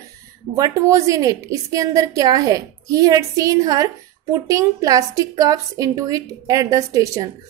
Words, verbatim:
What was in it? इसके अंदर क्या है? He had seen her putting plastic cups into it at the station.